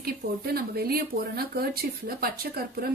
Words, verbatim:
போட்டு நம்ம வெளியே போறோம்னா கர்ச்சீஃப்ல பச்சை கற்பூரம்